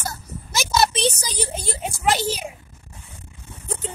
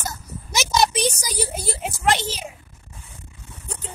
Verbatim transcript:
Make a pizza. You, you, it's right here.